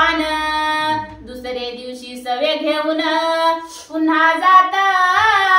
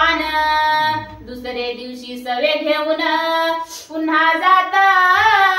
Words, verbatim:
दुसरे दिवशी सवे घेऊन पुन्हा जाता